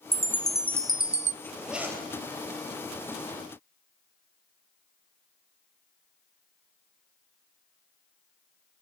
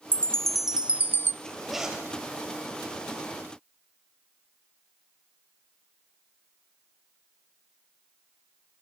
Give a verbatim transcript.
(no speech)